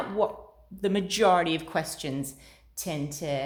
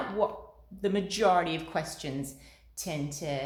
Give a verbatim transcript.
what the majority of questions tend to